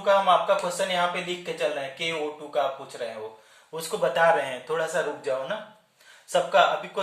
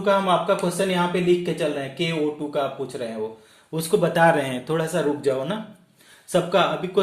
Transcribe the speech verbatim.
का हम आपका क्वेश्चन यहाँ पे लिख के चल रहे हैं, के ओ टू का आप पूछ रहे हो, उसको बता रहे हैं, थोड़ा सा रुक जाओ ना सबका। अभी